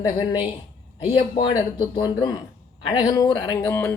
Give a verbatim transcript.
அந்த பெண்ணை ஐயப்பாடு அடுத்து தோன்றும் அழகனூர் அரங்கம்மன்